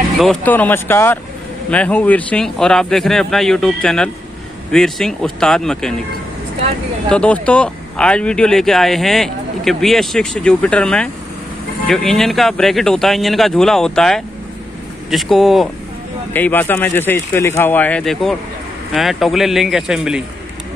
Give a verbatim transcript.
दोस्तों नमस्कार, मैं हूं वीर सिंह और आप देख रहे हैं अपना यूट्यूब चैनल वीर सिंह उस्ताद मैकेनिक। तो दोस्तों आज वीडियो लेके आए हैं कि बी एस सिक्स जुपिटर में जो इंजन का ब्रैकेट होता है, इंजन का झूला होता है, जिसको कई भाषा में जैसे इस पे लिखा हुआ है देखो टॉगल लिंक असेंबली,